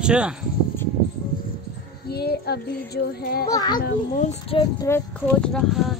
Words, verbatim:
अच्छा, ये अभी जो है अपना मॉन्स्टर ट्रक खोज रहा